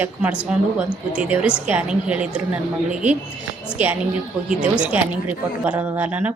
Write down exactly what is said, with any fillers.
Check ಮಾಡಿಸ್ಕೊಂಡು ಬಂದು ಕೂತಿದ್ದೇವೆ ರೀ. ಸ್ಕ್ಯಾನಿಂಗ್ ಹೇಳಿದ್ರು ನನ್ನ ಮಗಳಿಗೆ. ಸ್ಕ್ಯಾನಿಂಗಿಗೆ ಹೋಗಿದ್ದೆವು. Scanning report ಬರೋದಲ್ಲ.